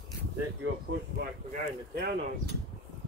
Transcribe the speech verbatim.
that you'll push back the guy in the town on